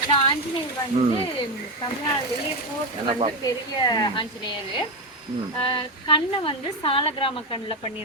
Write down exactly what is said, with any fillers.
ஆஞ்சநேயர் வந்து தமிழ்நாட்டிலேயே பெரிய ஆஞ்சநேயர். கண்ணை வந்து சால கிராம கண்ணுல பண்ணி